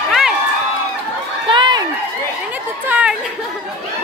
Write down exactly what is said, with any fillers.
Right! Turn! You need to turn!